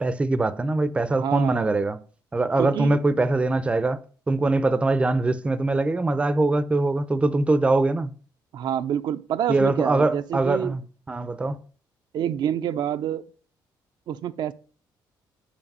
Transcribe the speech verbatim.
पैसे की बात है ना भाई, पैसा कौन मना हाँ करेगा। अगर अगर क्योंकि तुम्हें कोई पैसा देना चाहेगा, तुमको नहीं पता तुम्हारी जान रिस्क में, तुम्हें लगेगा मजाक होगा क्यों होगा, तुम तो तुम तो जाओगे ना। हाँ बिल्कुल, पता है कि उसमें अगर तुम क्या है, अगर जैसे कि अगर हाँ बताओ। एक गेम के बाद उसमें पैसे